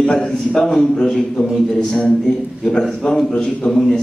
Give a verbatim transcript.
Participamos en un proyecto muy interesante, que participamos en un proyecto muy necesario.